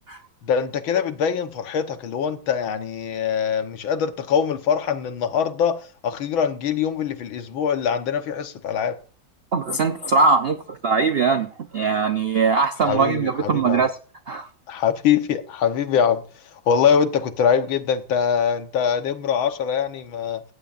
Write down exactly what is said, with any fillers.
ده انت كده بتبين فرحتك، اللي هو انت يعني آه، مش قادر تقاوم الفرحة ان النهاردة اخيرا جه اليوم اللي في الاسبوع اللي عندنا فيه حصة العاب. بس انت بصراحه محمود كنت لعيب يعني، يعني احسن مهاجم حبيبي جابته حبيبي يا عم. المدرسه. حبيبي حبيبي يا عم. والله وانت كنت لعيب جدا، انت انت نمرة عشرة يعني، ما